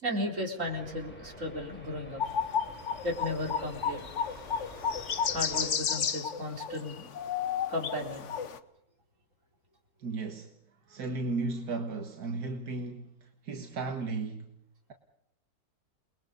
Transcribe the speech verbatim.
And he faced financial struggle growing up that never come here. Hard work becomes his constant companion. Yes, selling newspapers and helping his family